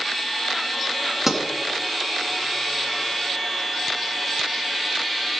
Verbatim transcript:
(no speech)